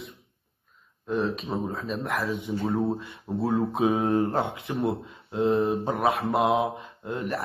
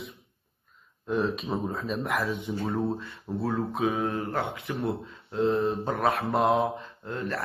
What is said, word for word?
كما نقولوا حنا محرز، نقولوا نقولوا راح يسموه بالرحمه.